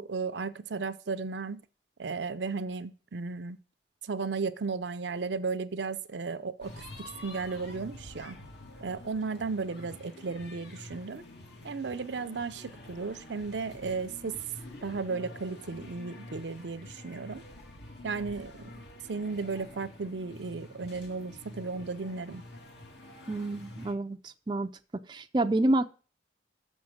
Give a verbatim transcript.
e, arka taraflarına e, ve hani hmm, tavana yakın olan yerlere böyle biraz e, o akustik süngerler oluyormuş ya. E, onlardan böyle biraz eklerim diye düşündüm. Hem böyle biraz daha şık durur hem de e, ses daha böyle kaliteli, iyi gelir diye düşünüyorum. Yani senin de böyle farklı bir e, önerin olursa tabii onu da dinlerim. Hmm, evet, mantıklı. Ya benim ak-